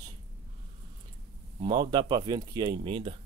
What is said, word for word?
Mal dá pra ver que é a emenda.